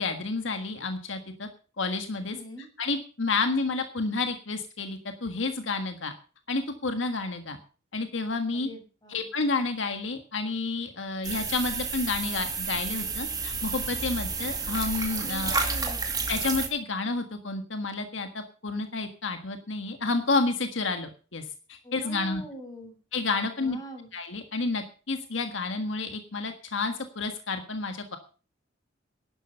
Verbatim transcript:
Gathering झाली आमच्या तिथं कॉलेजमध्येच हं. आणि मॅमने मला पुन्हा रिक्वेस्ट केली का तू हेच गाणं गा आणि तू पूर्ण गाणं गा आणि तेव्हा मी अरे हे पण बापरे! गाणं गायले आणि अ, ह्याच्यामधलं पण गाणे गा गायले होतं मोहब्बतेमधलं हम अ, त्याच्यामध्ये गाणं होतं कोणतं मला ते आता पूर्णतः इतकं आठवत नाहीये. हमको हमी से चुरा लो. येस, हेच गाणं होतं. ओह! हे गाणं पण मी तिथं वॉव! गायले आणि नक्कीच या गाण्यांमुळे एक मला छानसा पुरस्कार पण माझ्या कॉ